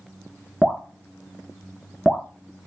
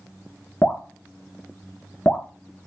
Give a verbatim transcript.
(no speech)